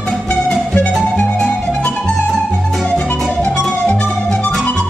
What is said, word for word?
(no speech)